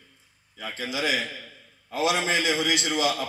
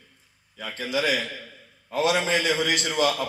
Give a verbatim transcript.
ಯಾಕೆಂದರೆ ಅವರ ಮೇಲೆ ಹೊರಿಸಿರುವ